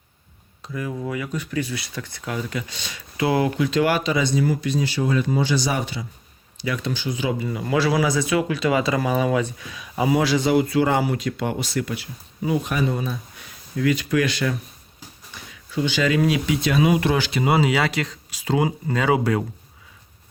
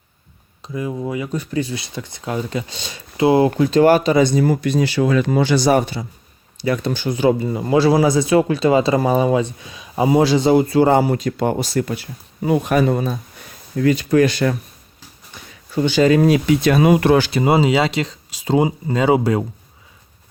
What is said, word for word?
Криво, якось прізвище так цікаве таке. То культиватора зніму пізніше огляд, може завтра. Як там що зроблено. Може вона за цього культиватора мала на увазі, а може за оцю раму, типа, осипача. Ну, хай ну вона відпише. Що лише ремні підтягнув трошки, але ніяких струн не робив.